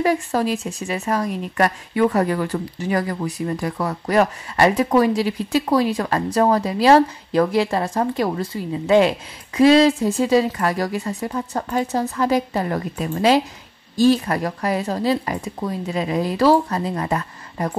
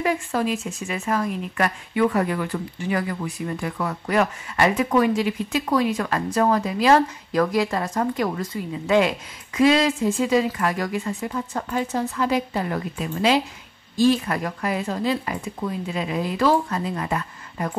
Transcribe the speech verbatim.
일백선이 제시된 상황이니까 이 가격을 좀 눈여겨보시면 될 것 같고요. 알트코인들이 비트코인이 좀 안정화되면 여기에 따라서 함께 오를 수 있는데 그 제시된 가격이 사실 팔천사백 달러이기 때문에 이 가격 하에서는 알트코인들의 랠리도 가능하다라고